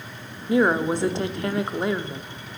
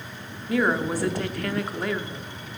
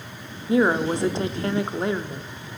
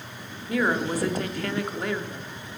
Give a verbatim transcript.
Nero was a titanic laird.